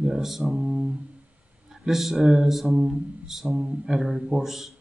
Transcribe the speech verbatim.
yeah some this uh, some some error reports